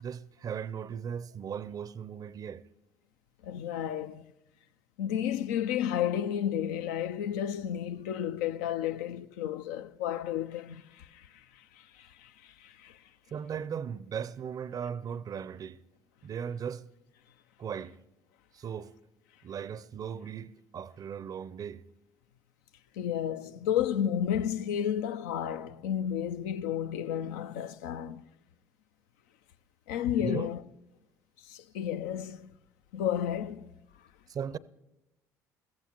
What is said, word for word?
just haven't noticed a small emotional moment yet. Right. These beauty hiding in daily life, we just need to look at a little closer. What do you think? Sometimes the best moments are not dramatic, they are just quiet, soft, like a slow breath after a long day. Yes, those moments heal the heart in ways we don't even understand. And you You know, know, s- yes, go ahead. sometimes